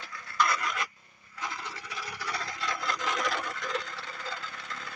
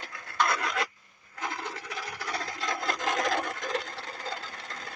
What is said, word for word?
(no speech)